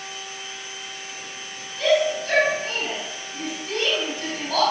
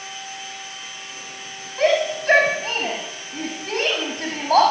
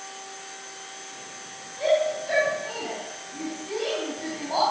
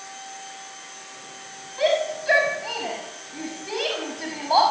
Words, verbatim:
Mister Phoenix, you seem to be lost.